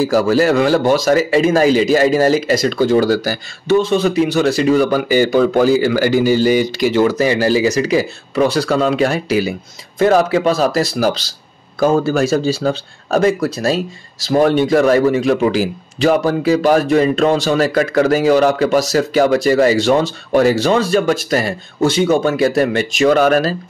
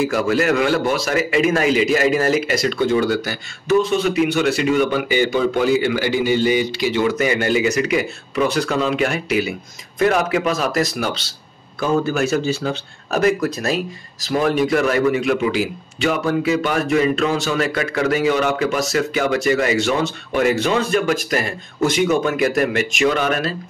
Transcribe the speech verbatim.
क्या बोले, मतलब बहुत सारे एडिनाइलेट या एडिनाइलिक एसिड को जोड़ देते हैं। दो सौ से तीन सौ रेसिड्यूज अपन पॉली एडिनाइलेट के जोड़ते हैं, एडिनाइलिक एसिड के। प्रोसेस का नाम क्या है, टेलिंग। फिर आपके पास आते हैं स्नप्स। क्या होती है भाई साहब जी स्नप्स? अब एक कुछ नहीं, small nuclear ribo nuclear protein, जो अपन के पास जो इंट्रॉन्स है उन्हें कट कर देंगे और आपके पास सिर्फ क्या बचेगा, एक्सॉन्स। और एक्सॉन्स जब बचते हैं उसी को अपन कहते हैं मैच्योर आरएनए।